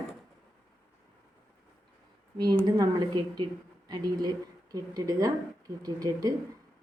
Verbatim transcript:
വീണ്ടും നമ്മൾ കെട്ടി അടിയിൽ കെട്ടിടുക. കെട്ടിട്ടിട്ട്